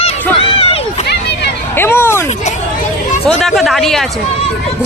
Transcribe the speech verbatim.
এমন ও দেখো দাঁড়িয়ে আছে।